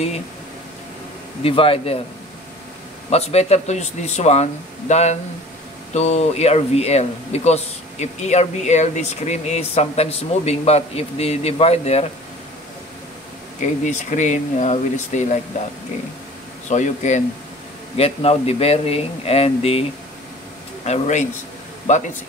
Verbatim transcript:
divider. Much better to use this one than to E R V L, because if E R V L, the screen is sometimes moving, but if the divider, okay, the screen uh, will stay like that. Okay, so you can get now the bearing and the uh, range, but it's